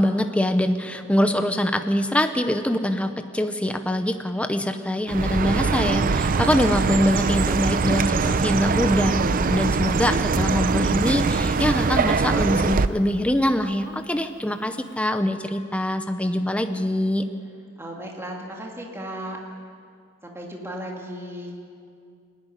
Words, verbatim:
banget ya dan mengurus urusan administratif itu tuh bukan hal kecil sih, apalagi kalau disertai hambatan bahasa ya. Aku udah ngelakuin banget yang terbaik dalam situasi yang gak mudah dan semoga setelah ngobrol ini ya kakak ngerasa lebih, lebih ringan lah ya. Oke deh, terima kasih kak udah cerita, sampai jumpa lagi. Oh, baiklah, terima kasih Kak. Sampai jumpa lagi.